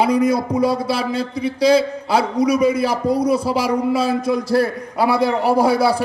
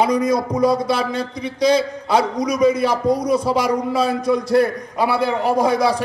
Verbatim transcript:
माननीय पुलकदार नेतृत्वे और उलुबेड़िया पौरसभार उन्नयन चलছে আমাদের অভয় দাস